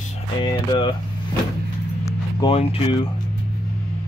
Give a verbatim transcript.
and uh, going to